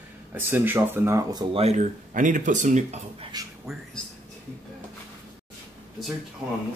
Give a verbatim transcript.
I cinch off the knot with a lighter. I need to put some new, oh, actually, where is that tape at? Is there, hold on.